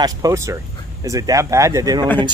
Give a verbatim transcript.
poster. Is it that bad that they don't even